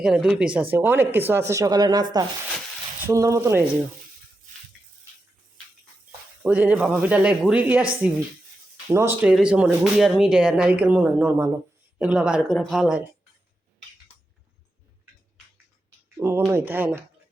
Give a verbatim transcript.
এখানে দুই পিস আছে, অনেক কিছু আছে, সকালে নাস্তা সুন্দর মতন হয়ে যাবে। ওই দিন যে বাবা পিঠালে ঘুরি আসছি নষ্ট হয়ে রয়েছে মনে, ঘুরি আর মিঠে আর নারিকেল মনে হয় নর্মালও, এগুলো বার করে ফালায় মনে হয় তাই না।